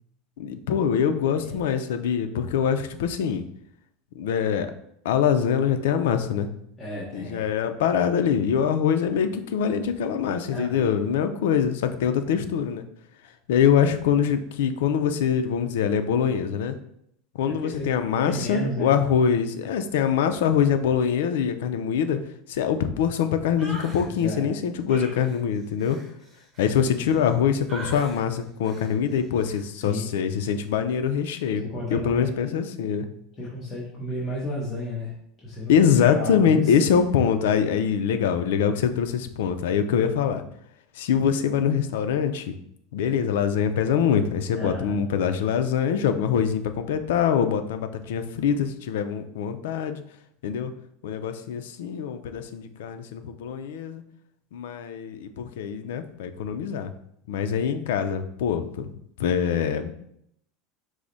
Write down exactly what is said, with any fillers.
E, pô, eu gosto mais, sabia? Porque eu acho que, tipo assim, é, a lasanha ela já tem a massa, né? Já tem. é a parada ali. E o arroz é meio que equivalente àquela massa, entendeu? Aham. Mesma coisa, só que tem outra textura, né? E aí eu acho que quando, que quando você, vamos dizer, ela é bolonhesa, né? Quando Porque você tem a você come massa, menos, o né? arroz. É, você tem a massa, o arroz e a bolonhesa e a carne moída, você, a proporção pra carne moída fica pouquinho, você nem É. sente o gosto da carne moída, entendeu? Aí se você tira o arroz, você come só a massa com a carne moída, aí pô, você só Sim. você, você sente maneiro o Você recheio. come Eu pelo menos ali, penso assim, né? você consegue comer mais lasanha, né? Você não come só Exatamente, esse arroz. é o ponto. Aí, aí, legal, legal que você trouxe esse ponto. Aí é o que eu ia falar. Se você vai no restaurante, beleza, lasanha pesa muito. Aí você bota um Aham. pedaço de lasanha, joga um arrozinho pra completar, ou bota uma batatinha frita se tiver com com vontade, entendeu? Um negocinho assim, ou um pedacinho de carne se não for bolonhesa. Mas, e porque aí, né, vai economizar. Mas aí em casa, pô, é,